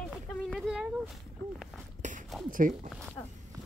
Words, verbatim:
¿Este camino es largo? Sí. Oh.